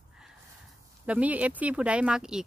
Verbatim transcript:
แล้วมี เอฟ ซี ผู้ใดมักอีก